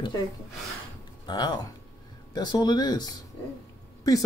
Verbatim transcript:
Turkey. Oh, that's all it is. Yeah.